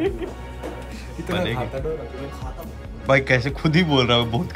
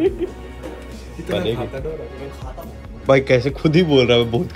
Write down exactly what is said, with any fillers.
इतना खाता ना भाई कैसे खुद ही बोल रहा है बहुत